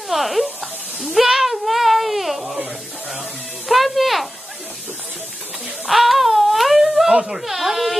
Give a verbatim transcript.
Come here. Oh, sorry.